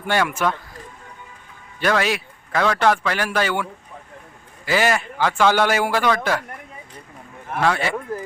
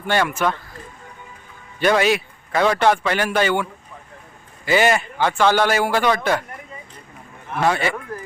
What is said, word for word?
नाही आमचा. जय भाई, काय वाटतं आज पहिल्यांदा येऊन? ए आज चालला येऊन कसं वाटतं ना?